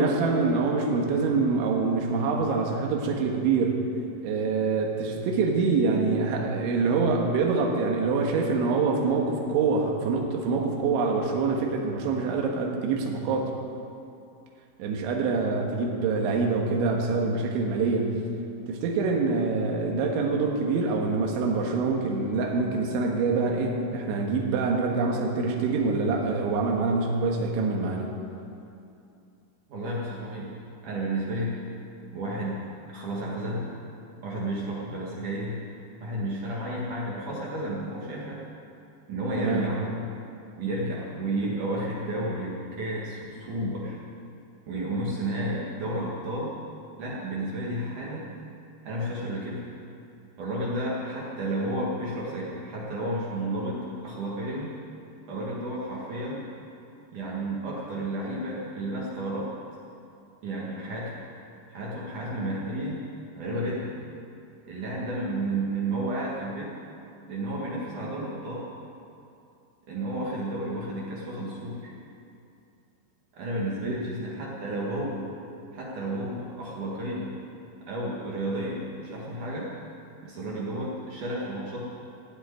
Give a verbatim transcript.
بيدخن ان هو مش ملتزم او مش محافظ على صحته بشكل كبير، آه، تفتكر دي يعني ه- اللي هو بيضغط، يعني اللي هو شايف ان هو في موقف قوه، في نقطه في موقف قوه على برشلونه، فكره ان برشلونه مش قادره تجيب صفقات، مش قادره تجيب لعيبه وكده بسبب المشاكل الماليه. تفتكر ان ده كان له دور كبير، او ان مثلا برشلونه ممكن لا ممكن السنه الجايه بقى ايه احنا هنجيب بقى نرجع مثلا تير شتيجن، ولا لا هو عمل معانا موسم كويس هيكمل معانا؟ والله بص يا صاحبي، انا بالنسبه لي واحد خلاص اعتزل، واحد بيشرب سجاير، واحد مش فارق معاه اي حاجه وخلاص اعتزل، ما هو شايف ان هو تمام. يرجع ويرجع ويبقى واخد دوري وكاس وسوبر ونص نهائي دوري ابطال. لا بالنسبه لي دي حاجه انا مش شفتهاش قبل كده. الراجل ده حتى لو هو بيشرب سجاير، حتى لو هو مش منضبط اخلاقيا، الراجل ده حرفيا يعني من اكتر اللعيبه اللي الناس استغربت. يعني حياته حياته حياته المهنيه غريبه جدا. اللاعب ده من من ما هو قاعد في البيت، لان هو بينافس على دوري الابطال، لان هو واخد الدوري واخد الكاس واخد السوبر. انا بالنسبه لي تشيزني حتى لو هو حتى لو هو اخلاقيا او رياضيا مش احسن حاجه، بس الراجل دوت شارك في ماتشات